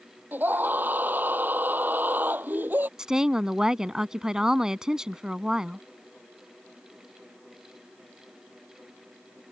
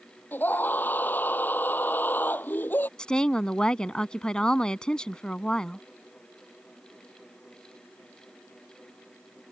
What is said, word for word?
Staying on the wagon occupied all my attention for a while.